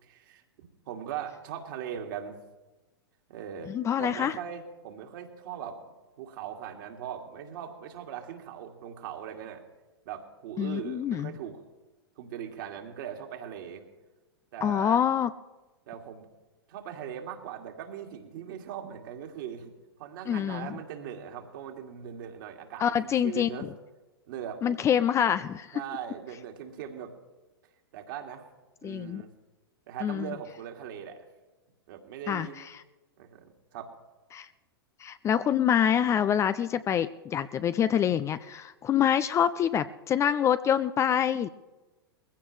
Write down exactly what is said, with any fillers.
ผมก็ชอบทะเลเหมือนกันเออเพราะอะไรคะผมไม่ค่อยผมไม่ค่อยชอบแบบภูเขาขนาดนั้นเพราะไม่ชอบไม่ชอบเวลาขึ้นเขาลงเขาอะไรเงี้ยแบบหูอือื้อไม่ค่อยถูมกถูกจริตขนาดนั้นก็เลยชอบไปทะเลแต่อ๋อแต่ผมชอบไปทะเลมากกว่าแต่ก็มีสิ่งที่ไม่ชอบเหมือนกันก็คือพอนั่งอืนานๆแล้วมันมจะเหนื่อยครับตัวมันจะเหนื่อยๆหน่อยอากาศเออมันจริงชื้นๆเนอะเหนื่อยๆมันเค็มค่ะใช่เหนื่อยๆเค็มๆแบบแต่ก็นะจริงอืมแต่ถ้าอืมต้องเลือกผมคงเลือกทะเลแหละแบบไม่ได้ค่ะครับ แล้วคุณไม้อะค่ะเวลาที่จะไปอยากจะไปเที่ยวทะเลอย่างเงี้ยคุณไม้ชอบที่แบบจะนั่งรถยนต์ไป